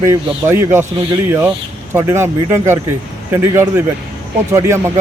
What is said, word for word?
ਬਾਈ ਅਗਸਤ ਨੂੰ ਜਿਹੜੀ ਆ ਸਾਡੇ ਨਾਲ ਮੀਟਿੰਗ ਕਰਕੇ ਚੰਡੀਗੜ੍ਹ ਦੇ ਵਿੱਚ ਉਹ ਸਾਡੀਆਂ ਮੰਗਾਂ